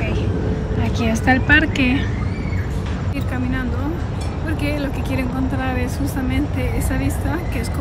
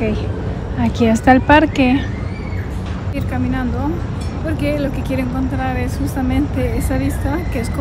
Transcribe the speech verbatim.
Okay. Aquí está el parque. Ir caminando porque lo que quiero encontrar es justamente esta vista que es como